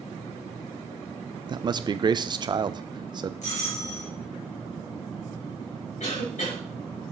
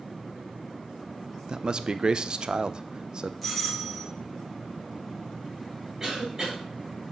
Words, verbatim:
That must be Grace's child, said